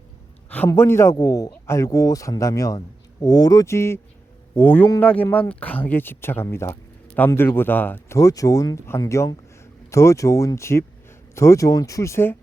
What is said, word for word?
한 번이라고 알고 산다면 오로지 오용락에만 강하게 집착합니다. 남들보다 더 좋은 환경, 더 좋은 집, 더 좋은 출세,